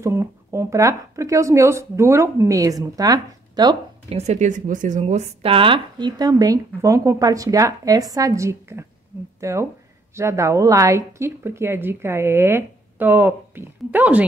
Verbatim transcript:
costumo comprar, porque os meus duram mesmo, tá? Então, tenho certeza que vocês vão gostar e também vão compartilhar essa dica. Então, já dá o like, porque a dica é top. Então, gente,